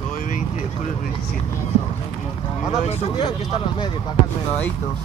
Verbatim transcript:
Hoy veinte, el jueves veintisiete. Ah, no, pero tendrían que estar los medios, para acá al medio.